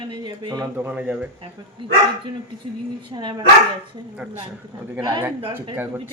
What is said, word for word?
যাবে সোনার দোকানে যাবে তারপর কিছু কিছু জিনিস সারা বাকি আছে। আচ্ছা ওদিকে না চিৎকার করছে।